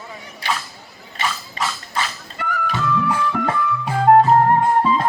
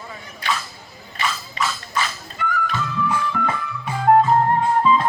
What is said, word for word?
(no speech)